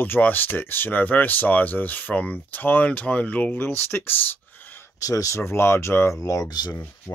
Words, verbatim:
dry sticks, you know, various sizes, from tiny, tiny little, little sticks to sort of larger logs and